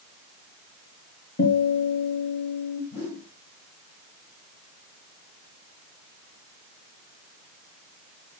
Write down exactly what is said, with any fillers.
(no speech)